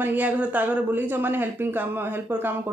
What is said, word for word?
ये घर ता घर बोली जो मैंने हेल्पिंग काम हेल्पर काम